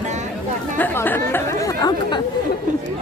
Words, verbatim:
นะ